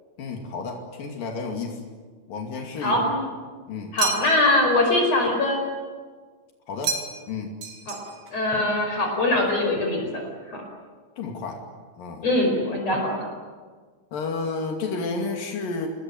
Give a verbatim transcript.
嗯，好的，听起来很有意思，我们先试一个。好，嗯，好，那我先想一个。好的，嗯，好，嗯、好，我脑子里有一个名字了。好，这么快，嗯嗯，我想好了。嗯，这个人是